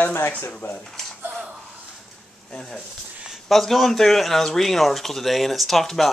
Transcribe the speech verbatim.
Max, everybody. And Heather. I was going through and I was reading an article today, and it's talked about